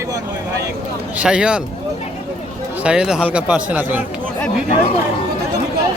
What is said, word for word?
শাহিওয়াল শাহিওয়াল হালকা পার্সেন্ট আছে।